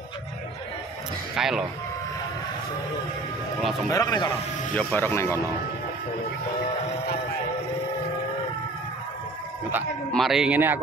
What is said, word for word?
Kae lho. Langsung barok ning kono. Ya barok ning kono. Tak mari ngene aku